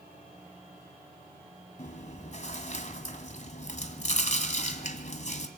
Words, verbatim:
(no speech)